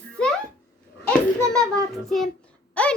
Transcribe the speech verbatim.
ise esneme vakti.